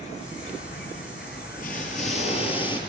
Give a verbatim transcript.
(no speech)